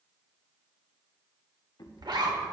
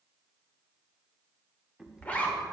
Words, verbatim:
(no speech)